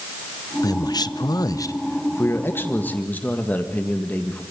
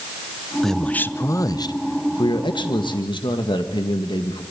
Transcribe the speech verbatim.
I am much surprised, for your excellency was not of that opinion the day before.